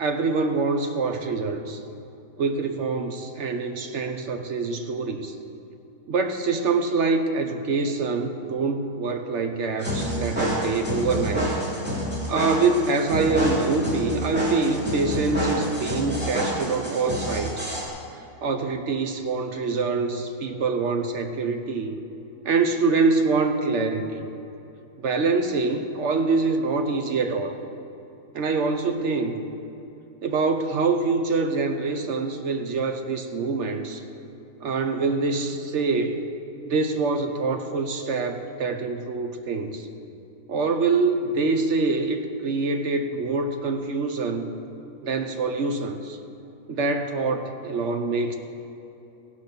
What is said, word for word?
Everyone wants fast results, quick reforms, and instant success stories. But systems like education don't work like apps that update overnight. Uh, with S I M Groupie, I feel patience is being tested on all sides. Authorities want results, people want security, and students want clarity. Balancing all this is not easy at all. And I also think about how future generations will judge these movements and will they say this was a thoughtful step that improved things? Or will they say it created more confusion than solutions? That thought alone makes